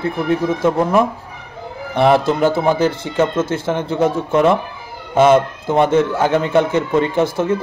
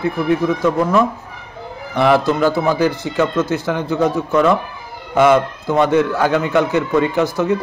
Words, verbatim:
খুবই গুরুত্বপূর্ণ। তোমরা তোমাদের শিক্ষা প্রতিষ্ঠানে যোগাযোগ করো। তোমাদের আগামীকালকের পরীক্ষা স্থগিত।